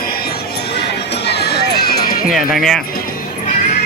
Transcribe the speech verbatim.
เนี่ยทางเนี้ย